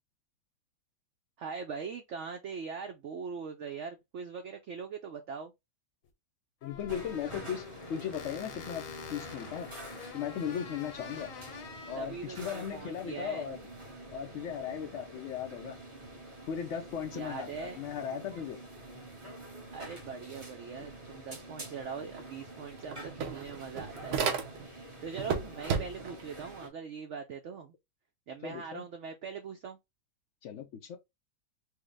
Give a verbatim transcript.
हाय भाई, कहाँ थे यार? बोर हो रहा था यार। क्विज वगैरह खेलोगे तो बताओ। बिल्कुल बिल्कुल, मैं तो क्विज, तुझे बताइए ना कितना क्विज खेलता हूँ, तो मैं तो बिल्कुल खेलना चाहूंगा। और तभी तो पिछली बार मैंने हमने फोन खेला भी किया था, है। और और तुझे हराया भी था, तुझे याद होगा। पूरे दस पॉइंट से मैं याद है। हा- मैं हराया था तुझे। अरे बढ़िया बढ़िया, तुम दस पॉइंट से हटाओ, बीस पॉइंट से हमें तो खेलने में मजा आता है। तो चलो मैं ही पहले पूछ लेता हूँ, अगर यही बात है तो। जब मैं चलो हारा पूछो। हूँ तो मैं पहले पूछता हूँ। चलो पूछो।